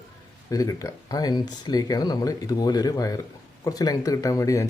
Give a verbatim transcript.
ഇത് കിട്ടുക. ആ എൻഡ്സിലേക്കാണ് നമ്മൾ ഇതുപോലൊരു വയർ കുറച്ച് ലെങ്ത്ത് കിട്ടാൻ വേണ്ടി ഞാൻ